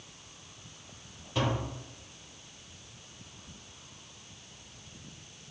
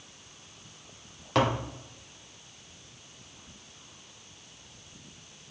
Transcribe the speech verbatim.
(no speech)